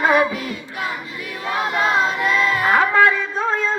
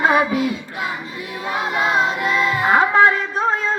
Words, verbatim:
আমার দয়াল